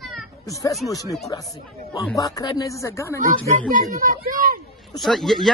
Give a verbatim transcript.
His first notion is Kurasi. One back, is a Ghana. So, yeah.